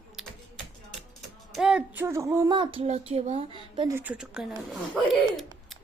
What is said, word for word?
Evet, çocukluğumu hatırlatıyor bana. Ben de çocukken öyle.